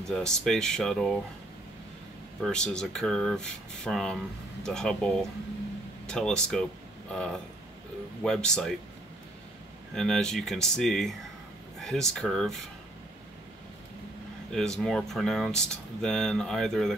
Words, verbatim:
the Space Shuttle versus a curve from the Hubble telescope uh, website. And as you can see, his curve is more pronounced than either the